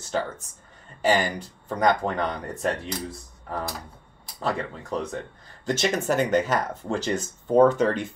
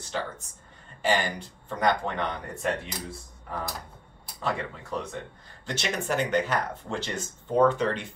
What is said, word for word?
starts. And from that point on, it said use, um, I'll get it when we close it, the chicken setting they have, which is four thirty